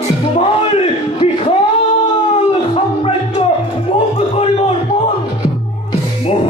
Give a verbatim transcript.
তোমার বিশাল সাম্রাজ্য ভোগ করিবার পর